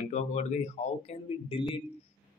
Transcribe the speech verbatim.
talk about the how can we delete